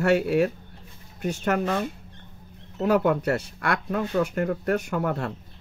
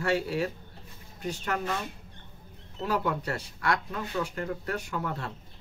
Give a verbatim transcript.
এর পৃষ্ঠার নাম ঊনপঞ্চাশ। আট নং প্রশ্নের উত্তর সমাধান।